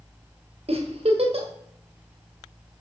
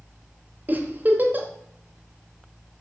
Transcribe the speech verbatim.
(no speech)